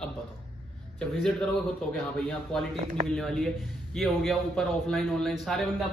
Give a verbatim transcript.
अब बताओ, जब विजिट करोगे खुद कहोगे हाँ भाई यहाँ क्वालिटी इतनी मिलने वाली है, ये हो गया ऊपर ऑफलाइन ऑनलाइन सारे बंदे